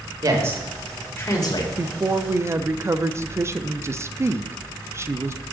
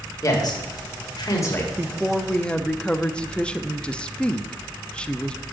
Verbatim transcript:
Yes. Translate. Before we had recovered sufficiently to speak, she was